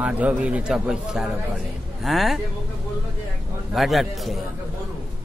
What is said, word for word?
মাধবীর তপস্যার উপরে হ্যাঁ বাজাচ্ছে।